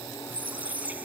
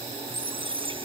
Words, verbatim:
(no speech)